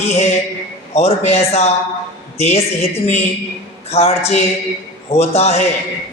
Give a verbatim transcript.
है और पैसा देश हित में खर्च होता है।